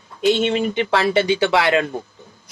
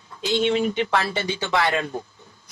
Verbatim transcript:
এই ইমিউনিটি পানিটা দিতে পারে আয়রন মুক্ত।